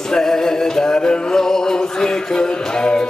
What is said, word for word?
Said that a rose he could have